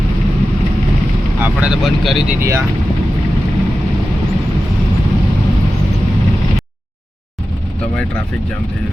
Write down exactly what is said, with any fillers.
આપણે તો બંધ કરી દીધી આ તો ભાઈ ટ્રાફિક જામ થઈ